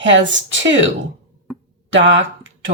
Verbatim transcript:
has two doctors.